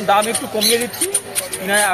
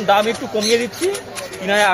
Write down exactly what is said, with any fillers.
দাম একটু কমিয়ে দিচ্ছি।